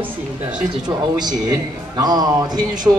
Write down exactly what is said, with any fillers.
狮子座 O 型，然后听说。